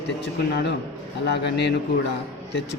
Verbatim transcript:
తెచ్చుకున్నాడో అలాగా నేను కూడా తెచ్చు